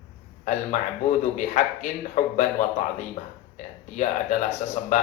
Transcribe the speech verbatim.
al-ma'budu bihaqqin hubban wa ta'zimah. Ya, dia adalah sesembahan